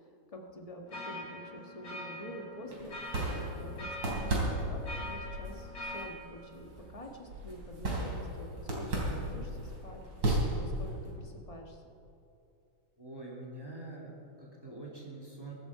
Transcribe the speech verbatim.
Как у тебя потом получился уровень был после? Сейчас все очень по качеству, и по длительности, сколько ты ложишься спать, сколько ты просыпаешься? Ой, у меня как-то очень сон